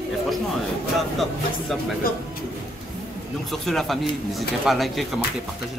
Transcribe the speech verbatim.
Et franchement, euh, top, top, top, top. Donc sur ce, la famille, n'hésitez pas à liker, commenter, partager.